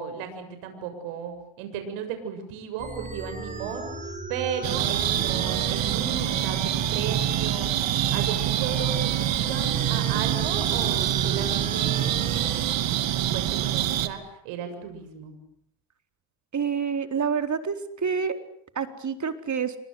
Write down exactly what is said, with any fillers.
la gente tampoco, en términos de cultivo, cultivan limón, pero el limón es limitado en precio. ¿Algún tipo de crítica a algo o solamente fuente económica era el turismo? Eh, la verdad es que aquí creo que es